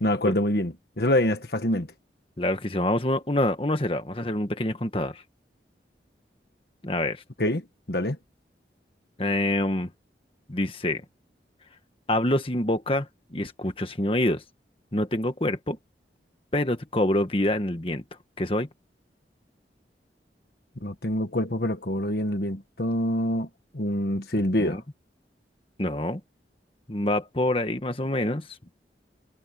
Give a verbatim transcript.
Me acuerdo muy bien. Eso lo adivinaste fácilmente. Claro que sí, vamos uno, uno, uno cero. Vamos a hacer un pequeño contador. A ver. Ok, dale. em, dice, hablo sin boca y escucho sin oídos. No tengo cuerpo, pero te cobro vida en el viento. ¿Qué soy? No tengo cuerpo, pero cobro bien el viento. Un silbido. No, va por ahí más o menos.